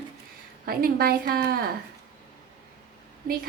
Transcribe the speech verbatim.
ขออีกหนึ่งใบค่ะนี่ค่ะ